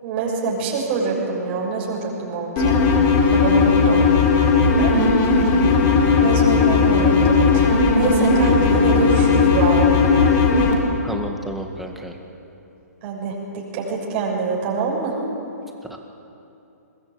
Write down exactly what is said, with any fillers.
Mesela bir şey soracaktım ya. Ne soracaktım oğlum sana? Ne soracaktım? Neyse kanka görüşürüz bu arada. Tamam tamam kanka. Hadi dikkat et kendine, tamam mı? Tamam.